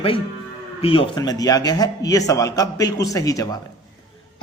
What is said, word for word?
भाई B option में दिया गया है, यह सवाल का बिल्कुल सही जवाब है।